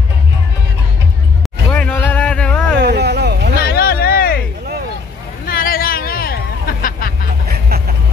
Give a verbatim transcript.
Bueno, la la la.